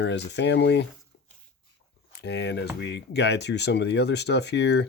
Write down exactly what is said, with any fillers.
as a family. And as we guide through some of the other stuff here,